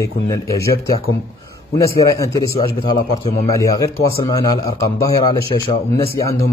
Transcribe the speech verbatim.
يكون الاعجاب تاعكم، والناس اللي راهي انتريسي وعجبتها لابارتمون ما عليها غير تواصل معنا على الارقام الظاهره على الشاشه، والناس اللي عندهم